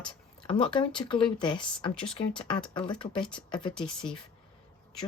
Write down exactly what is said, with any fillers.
I'm not going to glue this, I'm just going to add a little bit of adhesive